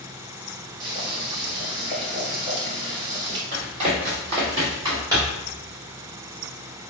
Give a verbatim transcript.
(no speech)